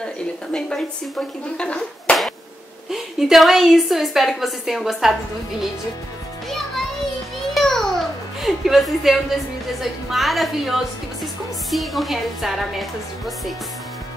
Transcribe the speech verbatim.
Ele também participa aqui do canal. Então é isso, eu espero que vocês tenham gostado do vídeo. Que vocês tenham um dois mil e dezoito maravilhoso, que vocês consigam realizar as metas de vocês.